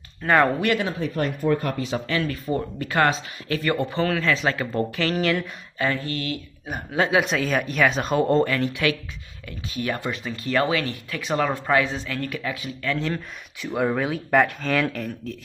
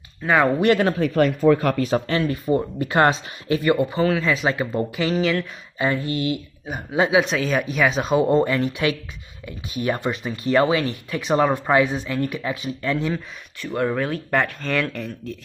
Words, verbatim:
Now, we are going to be playing four copies of N before, because if your opponent has like a Volcanion, and he, let, let's say he, ha he has a Ho-Oh, and he takes Kia first and Kia away, and he takes a lot of prizes, and you can actually end him to a really bad hand, and